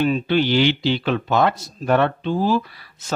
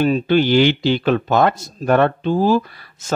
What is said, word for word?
into eight equal parts. There are two